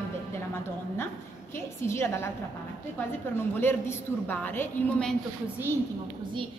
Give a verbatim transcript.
della Madonna, che si gira dall'altra parte, quasi per non voler disturbare il momento così intimo, così